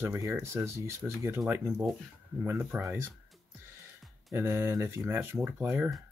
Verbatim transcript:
over here it says you're supposed to get a lightning bolt and win the prize. And then if you match multiplier,